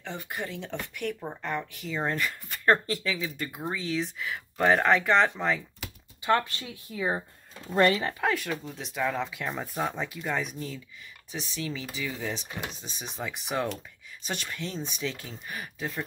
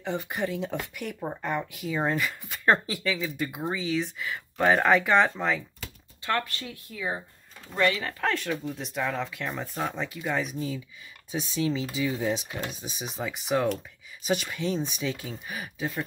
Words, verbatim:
of cutting of paper out here in varying degrees, but I got my top sheet here ready, and I probably should have glued this down off camera. It's not like you guys need to see me do this, because this is like so such painstaking difficult